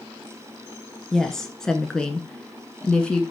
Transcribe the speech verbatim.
"Yes," said McLean, "and if you